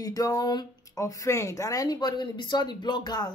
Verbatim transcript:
you don't offend, and anybody when it be saw the bloggers